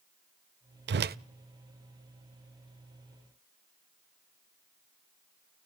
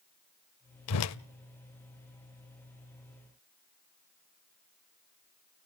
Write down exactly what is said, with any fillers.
(no speech)